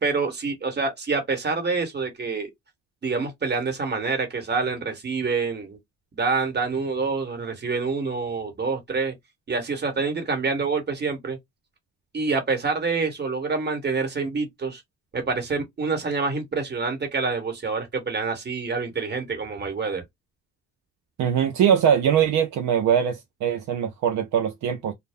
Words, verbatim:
Pero sí, o sea, si a pesar de eso, de que, digamos, pelean de esa manera, que salen, reciben, dan, dan uno, dos, reciben uno, dos, tres, y así, o sea, están intercambiando golpes siempre, y a pesar de eso logran mantenerse invictos, me parece una hazaña más impresionante que la de boxeadores que pelean así a lo inteligente como Mayweather. Ujú. Sí, o sea, yo no diría que Mayweather es, es el mejor de todos los tiempos.